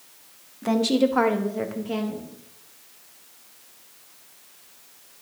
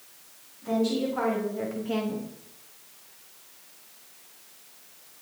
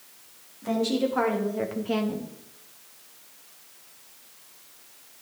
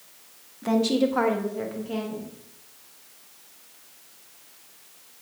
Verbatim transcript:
Then she departed with her companion.